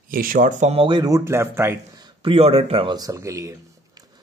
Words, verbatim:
ये short form हो गई root left right pre order traversal के लिए।